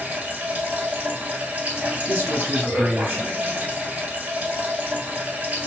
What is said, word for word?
This was his dream ship.